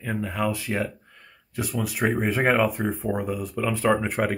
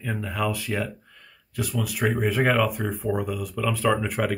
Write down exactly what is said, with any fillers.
in the house yet. Just one straight razor. I got all three or four of those, but I'm starting to try to